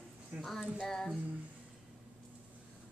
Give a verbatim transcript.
on the